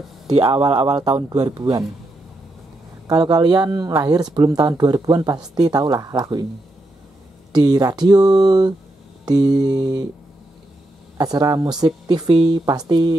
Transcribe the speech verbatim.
di awal-awal tahun dua ribuan. Kalau kalian lahir sebelum tahun dua ribuan pasti tahulah lagu ini. Di radio, di acara musik T V pasti